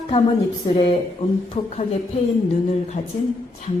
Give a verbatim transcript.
감은 입술에 움푹하게 패인 눈을 가진 장